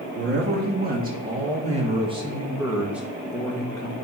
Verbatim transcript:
Wherever he went, all manner of singing birds bore him company.